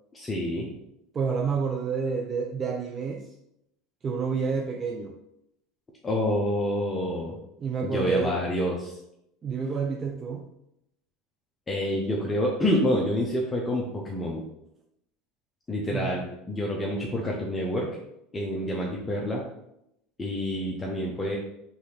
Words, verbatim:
Sí. Pues ahora me acordé de, de, de animes que uno veía de pequeño. O Y me yo veía acordé, varios. dime cuál viste tú. Eh, yo creo, bueno, yo inicié fue con Pokémon. Literal, Ujú. yo lo veía mucho por Cartoon Network en Diamante y Perla. Y también fue